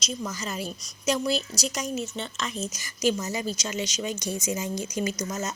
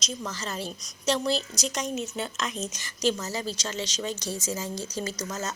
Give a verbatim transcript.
ची महाराणी, त्यामुळे जे काही निर्णय आहेत ते मला विचारल्याशिवाय घ्यायचे नाही आहेत हे मी तुम्हाला